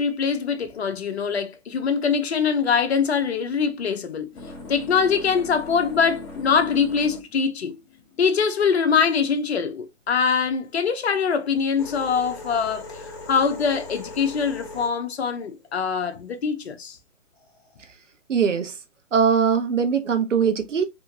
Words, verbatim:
replaced by technology. You know, like human connection and guidance are irreplaceable. Technology can support but not replace teaching. Teachers will remain essential. And can you share your opinions of uh, how the educational reforms on uh, the teachers? Yes. Uh, when we come to educate